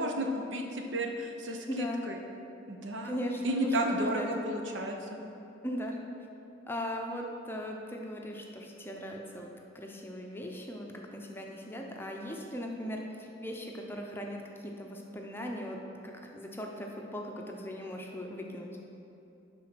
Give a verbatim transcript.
Можно купить теперь со Да, скидкой. Да, конечно, и не так лучше дорого брать. получается. Да. А вот э, ты говоришь, что, что тебе нравятся вот красивые вещи, вот как на тебя они сидят. А есть ли, например, вещи, которые хранят какие-то воспоминания, вот как затертая футболка, которую ты не можешь вы- выкинуть?